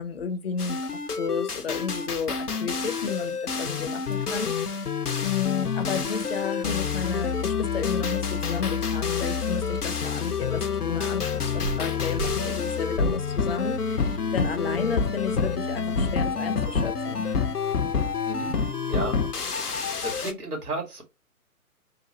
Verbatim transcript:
ähm, irgendwie 'n Kochkurs oder irgendwie so Aktivitäten, wie man sich das dann so machen kann. Hm, aber dieses Jahr haben sich meine Geschwister irgendwie noch nicht so zusammengetan. Vielleicht müsste ich das mal angehen, dass ich die mal anschreibe und frage: „Hey, machen wir dieses Jahr wieder was zusammen?“ Denn alleine finde ich's wirklich einfach schwer, das einzuschätzen. Mhm. Ja, das klingt in der Tat